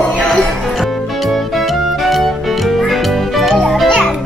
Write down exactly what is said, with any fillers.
(no speech)